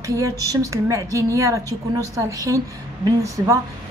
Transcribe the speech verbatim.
تقيات الشمس المعدنيه راه تيكونوا صالحين بالنسبه